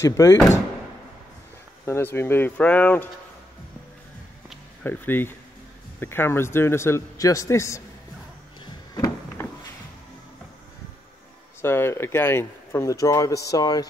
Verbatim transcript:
Your boot, and as we move round, hopefully the camera's doing us a justice. So again, from the driver's side,